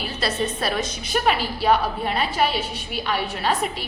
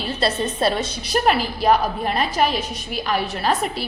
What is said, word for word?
तसेच सर्व शिक्षकांनी या अभियानाच्या यशस्वी आयोजनासाठी